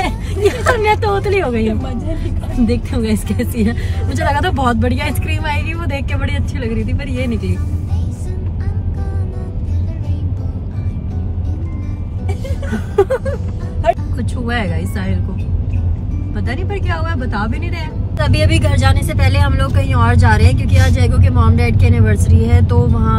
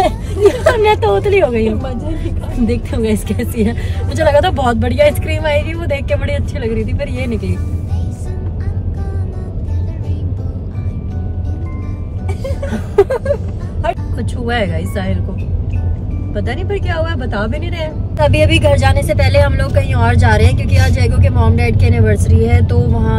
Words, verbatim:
मैं तो उतली हो गई हूँ। देखते होंगे इस कैसी है। मुझे लगा था बहुत बढ़िया आइसक्रीम आएगी, वो देख के बड़ी अच्छी लग रही थी, पर ये निकली। कुछ हुआ है गाइस साहिल को, पता नहीं पर क्या हुआ है, बता भी नहीं रहे। अभी अभी घर जाने से पहले हम लोग कहीं और जा रहे हैं, क्योंकि आज जयगो के मॉम डैड की एनिवर्सरी है, तो वहाँ